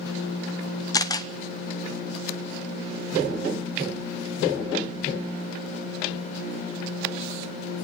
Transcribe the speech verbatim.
(no speech)